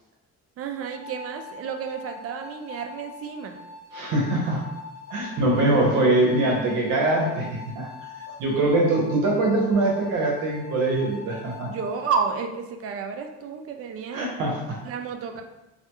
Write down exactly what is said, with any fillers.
Ajá, ¿y qué más? Lo que me faltaba a mí, mearme encima. No, pero fue, ni antes que cagaste. Yo creo que tú, tú te acuerdas que una vez te cagaste en el colegio. Yo, el que se cagaba eres tú, que tenías la motoca.